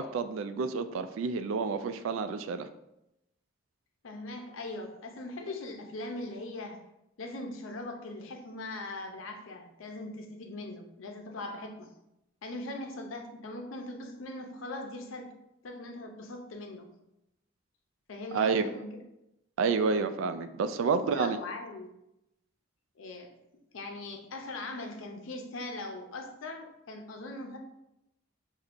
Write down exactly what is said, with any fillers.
مخطط للجزء الترفيهي اللي هو ما فيهوش فعلا رسالة. فهماك، ايوه، بس ما بحبش الافلام اللي هي لازم تشربك الحكمه بالعافيه، لازم تستفيد منه، لازم تطلع بحكمه. يعني مش لازم يحصل ده، انت ممكن تتبسط منه فخلاص، دي رسالته، رسالته ان انت اتبسطت منه. فاهمني اكتر ايوه من كده. ايوه ايوه فاهمك، بس برضه هو يعني. لو عايز إيه، يعني اخر عمل كان فيه رساله واثر، كان اظن